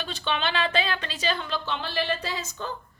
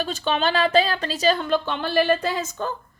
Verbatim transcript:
कुछ कॉमन आता है, यहाँ पे नीचे हम लोग कॉमन ले लेते हैं इसको,